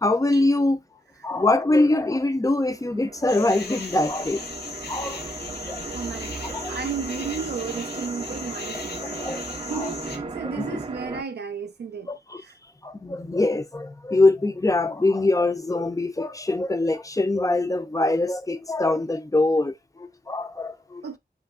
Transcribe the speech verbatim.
How will you, what will you even do if you get survived in that way? Oh my god, I'm really overestimating myself. So this is where I die, isn't it? Yes, you would be grabbing your zombie fiction collection while the virus kicks down the door.